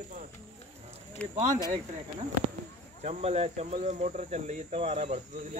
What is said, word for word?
ये बांध है एक तरह का ना, चंबल है, चंबल में मोटर चल रही है, तवारा भरता